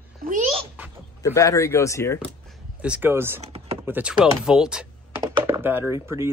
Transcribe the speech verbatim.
We? The battery goes here. This goes with a twelve volt battery, pretty easy.